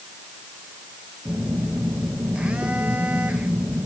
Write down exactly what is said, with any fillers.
(no speech)